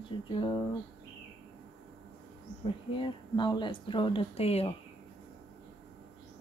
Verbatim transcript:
over here. Now let's draw the tail.